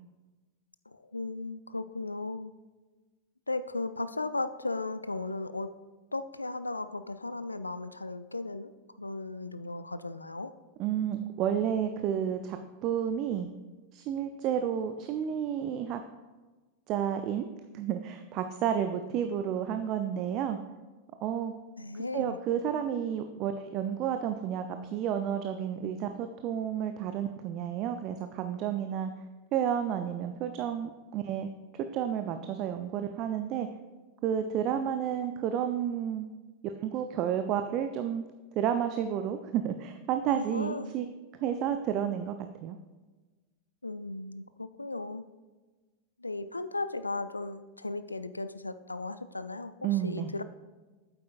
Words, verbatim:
오 그렇군요. 네 그 박사 같은 경우는 어떻게 하다가 그렇게 사람의 마음을 잘 읽게 되는 그런 능력을 가졌나요? 음 원래 그 작품이 실제로 심리학자인 박사를 모티브로 한 건데요. 어 글쎄요. 네. 그 사람이 원래 연구하던 분야가 비언어적인 의사소통을 다루는 분야예요. 그래서 감정이나 표현 아니면 표정에 초점을 맞춰서 연구를 하는데 그 드라마는 그런 연구 결과를 좀 드라마식으로 아. 판타지식해서 드러낸 것 같아요. 음 그렇군요. 근데 이 판타지가 좀 재밌게 느껴지셨다고 하셨잖아요. 혹시 음 이 네. 드라